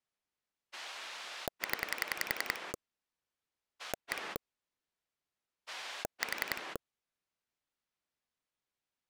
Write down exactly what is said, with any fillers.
(no speech)